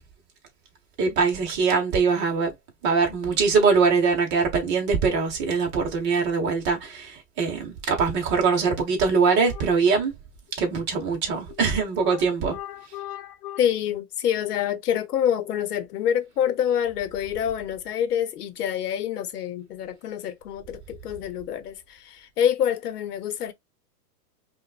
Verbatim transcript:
El país es gigante y vas a ver, va a haber muchísimos lugares que te van a quedar pendientes, pero si tienes la oportunidad de ir de vuelta, eh, capaz mejor conocer poquitos lugares, pero bien, que mucho, mucho, en poco tiempo. Sí, sí, o sea, quiero como conocer primero Córdoba, luego ir a Buenos Aires y ya de ahí, no sé, empezar a conocer como otros tipos de lugares. E igual también me gustaría